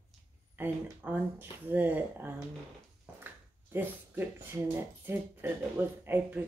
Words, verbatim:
And onto the um, description it said that it was April